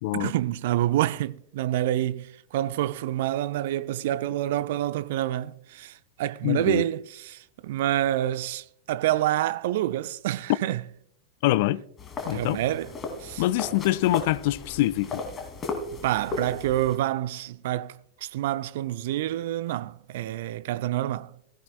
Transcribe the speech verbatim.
Boa. Como estava bué de andar aí, quando for reformada, andar aí a passear pela Europa de autocaravana. Ai, que Uhum. maravilha! Mas até lá aluga-se. Ora bem, É o então. remédio. Mas isso não tens de ter uma carta específica. Pá, para que vamos, para que costumamos conduzir, não. É carta normal.